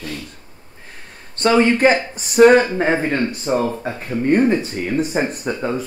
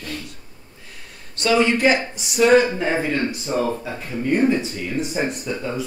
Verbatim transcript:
genes. So you get certain evidence of a community in the sense that those